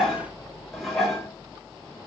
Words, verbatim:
(no speech)